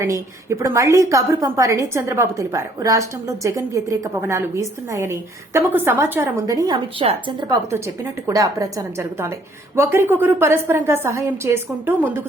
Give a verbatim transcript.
ఇప్పుడు మళ్లీ కబురు పంపారని చంద్రబాబు తెలిపారు. రాష్ట్రంలో జగన్ వ్యతిరేక పవనాలు వీస్తున్నాయని తమకు సమాచారం ఉందని అమిత్ షా చంద్రబాబుతో చెప్పినట్టు కూడా ప్రచారం జరుగుతోంది. ఒకరికొకరు పరస్పరంగా సహాయం చేసుకుంటూ ముందుకు